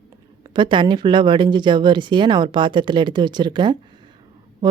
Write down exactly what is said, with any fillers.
இப்போ தண்ணி ஃபுல்லாக வடிஞ்ச ஜவ்வரிசியை நான் ஒரு பாத்திரத்தில் எடுத்து வச்சுருக்கேன்.